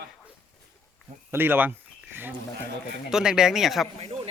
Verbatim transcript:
ละลีระวังต้นแดงๆนี่อย่างครับ